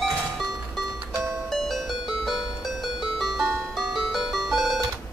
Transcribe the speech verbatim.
(no speech)